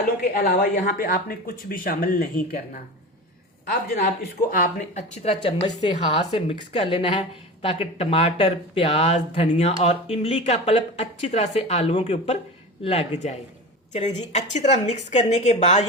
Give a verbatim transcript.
मसालों के अलावा यहाँ पे आपने कुछ भी शामिल नहीं करना। अब जनाब इसको आपने अच्छी तरह चम्मच से हाथ से मिक्स कर लेना है ताकि टमाटर, प्याज, धनिया और इमली का पल्प अच्छी तरह से आलूओं के ऊपर लग जाए। चलिए जी, अच्छी तरह मिक्स करने के बाद